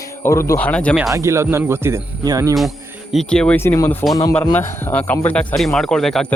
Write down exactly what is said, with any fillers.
ಅವ್ರದ್ದು ಹಣ ಜಮೆ ಆಗಿಲ್ಲ ಅದು ನನಗೆ ಗೊತ್ತಿದೆ. ನೀವು ಈ ಕೆ ವೈ ಸಿ ನಿಮ್ಮೊಂದು ಫೋನ್ ನಂಬರ್ನ ಕಂಪ್ಲೀಟಾಗಿ ಸರಿ ಮಾಡ್ಕೊಳ್ಬೇಕಾಗ್ತದೆ.